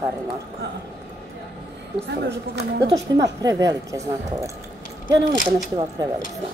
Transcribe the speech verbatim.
No to što ima prevelike znakove. Ja ne umem kad nešto ima prevelike znakove.